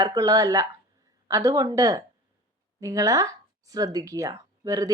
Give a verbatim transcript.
ആർക്കുള്ളതല്ല. അതുകൊണ്ട് നിങ്ങൾ ശ്രദ്ധിക്കുക. വെറുതെ